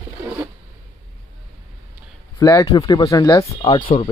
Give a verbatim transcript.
Flat fifty percent less आठ सौ रुपये।